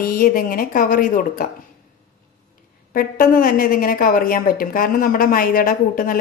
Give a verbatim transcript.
ഈ ഇതിങ്ങനെ കവർ ചെയ്ത് കൊടുക്കാം. പെട്ടെന്ന് തന്നെ ഇതിങ്ങനെ കവർ ചെയ്യാൻ പറ്റും. കാരണം നമ്മുടെ മൈദയുടെ കൂട്ട് നല്ല